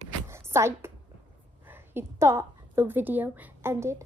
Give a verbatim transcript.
Psych. You thought the video ended.